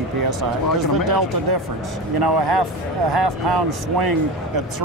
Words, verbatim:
P S I. Well, is the delta difference. You know, a half a half pound swing at